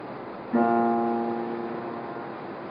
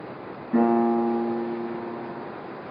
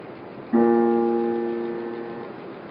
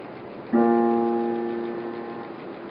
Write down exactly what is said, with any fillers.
(no speech)